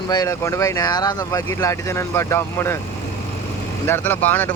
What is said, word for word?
பையில கொண்டு போய் நேராக அந்த பக்கெட்டில் அடிச்சேன்னு பட் அம்முன்னு இந்த இடத்துல பானட்